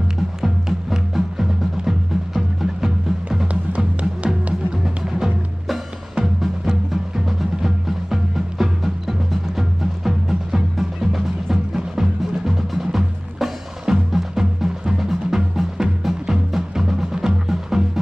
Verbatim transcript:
(no speech)